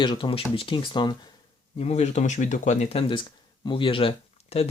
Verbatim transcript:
że to musi być Kingston. Nie mówię, że to musi być dokładnie ten dysk. Mówię, że